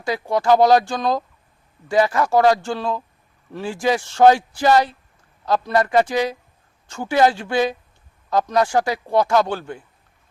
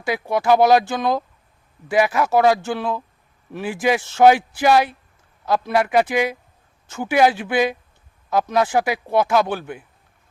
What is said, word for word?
সাথে কথা বলার জন্য, দেখা করার জন্য নিজের স্বেচ্ছায় আপনার কাছে ছুটে আসবে, আপনার সাথে কথা বলবে।